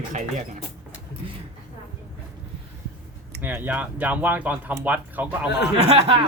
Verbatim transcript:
ใครเรียกนะเนี่ยยามยามว่างตอนทำวัดเขาก็เอามา